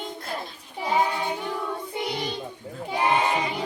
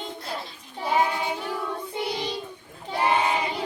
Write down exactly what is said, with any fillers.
Can you see? Can you